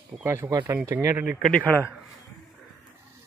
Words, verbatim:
पुका शुका चंगिया कड्डी खड़ा